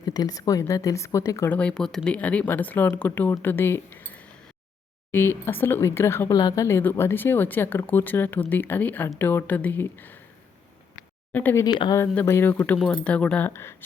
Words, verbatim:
తెలిసిపోయిందా, తెలిసిపోతే గొడవ అయిపోతుంది అని మనసులో అనుకుంటూ ఉంటుంది. అసలు విగ్రహంలాగా లేదు, మనిషే వచ్చి అక్కడ కూర్చున్నట్టుంది అని అంటూ ఉంటుంది. అంటే విని ఆనంద భైరవి కుటుంబం అంతా కూడా